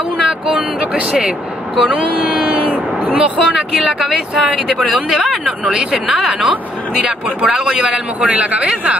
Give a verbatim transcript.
una con, yo qué sé, con un mojón aquí en la cabeza y te pone, ¿dónde vas? No, no le dices nada, ¿no? Dirás, pues por algo llevará el mojón en la cabeza.